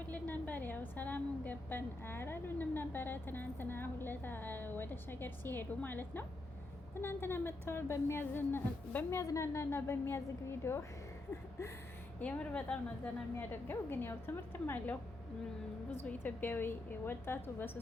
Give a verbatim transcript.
ልን ነበር ያው ሰላሙን ገባን አላሉንም ነበረ። ትናንትና ሁለታ ወደ ሸገር ሲሄዱ ማለት ነው። ትናንትና መጥተዋል በሚያዝናናና በሚያዝግ ቪዲዮ። የምር በጣም ነው ዘና የሚያደርገው። ግን ያው ትምህርትም አለው። ብዙ ኢትዮጵያዊ ወጣቱ በሱ